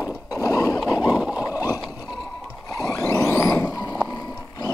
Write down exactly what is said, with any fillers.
(no speech)